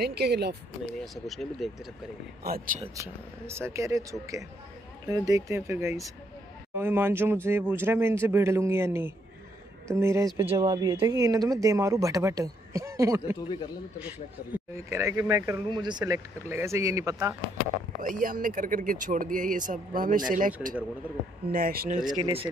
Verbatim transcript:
इनके खिलाफ नहीं ऐसा कुछ नहीं, देखते जब करेंगे। अच्छा अच्छा सर कह रहे चुके, चलो देखते हैं फिर गाइस। हिमांशु मुझसे ये पूछ रहा है मैं इनसे भिड़ लूंगी या नहीं, तो मेरा इस पे जवाब ये था कि इन्हें तो मैं दे मारूं भट भट। तू भी कर ले, मैं तेरे को सिलेक्ट कर लूं। ये कह रहा है कि मैं कर लूं, मुझे सिलेक्ट कर लेगा, ऐसे ये नहीं पता भैया, हमने कर करके छोड़ दिया ये सब। हमें सिलेक्ट नेशनल्स के लिए